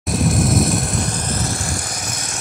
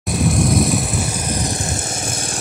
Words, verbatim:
(no speech)